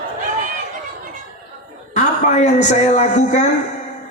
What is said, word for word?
Apa yang saya lakukan?